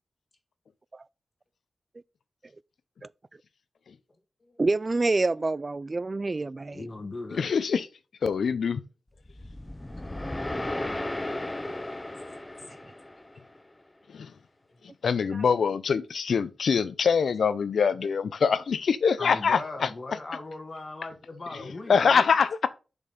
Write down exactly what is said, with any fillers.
Give him hell, Bobo. Give him hell, babe. You gonna do that? Oh, you do. That nigga Bobo took the still till the tag off his goddamn car. Oh God, boy! I rode around like that about a week.